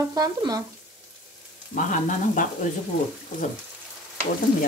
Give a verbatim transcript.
Toplandı mı? Mahallanın bak özü bu kızım. Gördün mü ya?